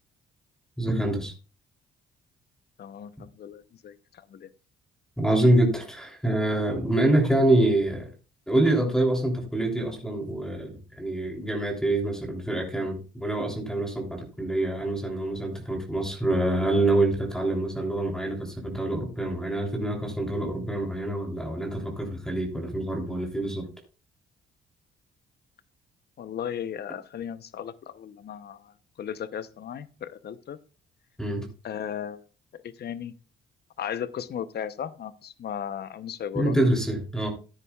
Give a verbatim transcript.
ازيك يا هندسة؟ تمام الحمد لله، ازيك عامل ايه؟ عظيم جدا. آه، بما إنك يعني قول لي طيب، أصلا أنت في كلية إيه أصلا؟ ويعني جامعة إيه مثلا؟ فرقة كام؟ وناوي أصلا تعمل أصلا بعد الكلية؟ هل مثلا ناوي مثلا تكمل في مصر؟ آه، هل ناوي تتعلم مثلا لغة معينة فتسافر دولة أوروبية معينة؟ هل في دماغك أصلا دولة أوروبية معينة، ولا ولا أنت تفكر في الخليج ولا في الغرب ولا في إيه بالظبط؟ والله آه، خليني بس اقول لك الاول ان انا كليه ذكاء اصطناعي فرقه ثالثه. مم. آه ايه تاني؟ عايز القسم بتاعي صح؟ انا قسم آه، امن مم، سيبراني. تدرس إيه؟ أه.